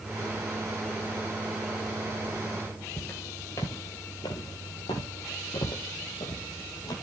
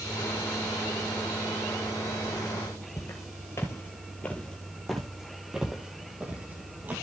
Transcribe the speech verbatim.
(no speech)